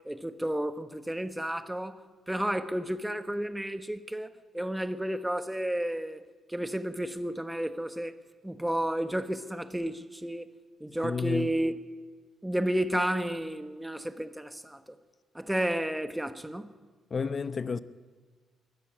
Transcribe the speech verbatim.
è tutto computerizzato, però ecco, giocare con le Magic è una di quelle cose che mi è sempre piaciuto, a me le cose un po', i giochi strategici, i giochi mm. di abilità mi, mi hanno sempre interessato. A te piacciono? Ovviamente così.